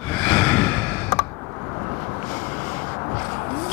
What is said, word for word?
(no speech)